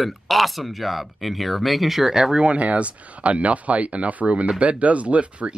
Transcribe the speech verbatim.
an awesome job in here of making sure everyone has enough height, enough room, and the bed does lift for